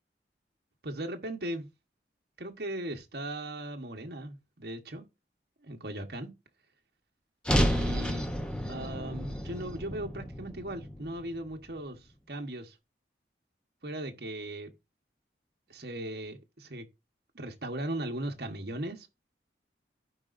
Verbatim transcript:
Pues de repente, creo que está Morena, de hecho, en Coyoacán. Ah, yo no, yo veo prácticamente igual. No ha habido muchos cambios, fuera de que se, se restauraron algunos camellones